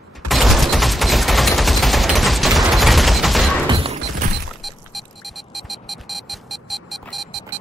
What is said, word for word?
(no speech)